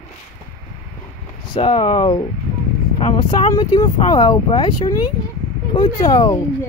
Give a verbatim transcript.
Zo. Gaan we samen met die mevrouw helpen, hè, Johnny? Goed zo.